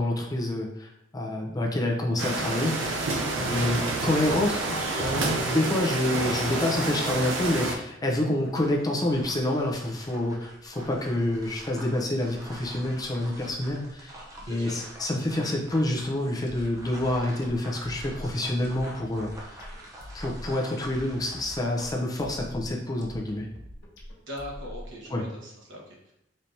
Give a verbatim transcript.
l'entreprise euh, dans laquelle elle commençait à travailler. Et quand elle rentre, euh, des fois je, je dépasse, en fait, je travaille un peu, mais elle veut qu'on connecte ensemble, et puis c'est normal, il hein, faut, faut, faut pas que je fasse dépasser la vie professionnelle sur la vie personnelle. Et ça me fait faire cette pause, justement, du fait de devoir arrêter de faire ce que je fais professionnellement pour, pour, pour être tous les deux. Donc ça, ça me force à prendre cette pause, entre guillemets. D'accord, ok, je ouais. vois ça.